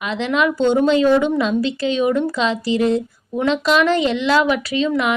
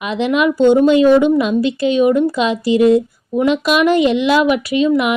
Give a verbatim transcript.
அதனால் பொறுமையோடும் நம்பிக்கையோடும் காத்திரு. உனக்கான எல்லாவற்றையும் நான்